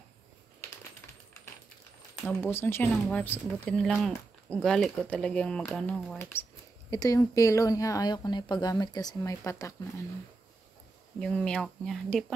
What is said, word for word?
Naubusan siya ng wipes. Buti na lang ugali ko talagang mag-ano wipes. Ito yung pillow niya. Ayaw ko na ipagamit kasi may patak na ano. Yung milk niya. Di pa